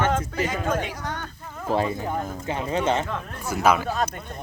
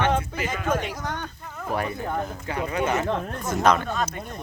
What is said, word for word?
Quay lên. Xin tao này.